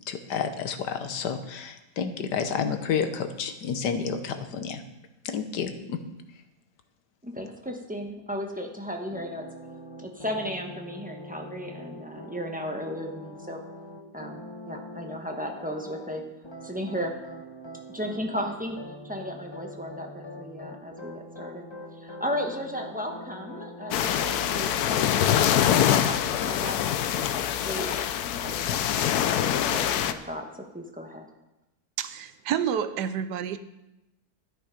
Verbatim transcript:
to add as well. So thank you guys. I'm a career coach in San Diego, California. Thank you. Thanks, Christine. Always great to have you here. I know it's, it's seven A M for me here in Calgary, and uh, you're an hour earlier than me. So um, yeah, I know how that goes with it. Sitting here drinking coffee, trying to get my voice warmed up as we, uh, as we get started. All right, Georgette, welcome. Uh, so please go ahead. Hello, everybody.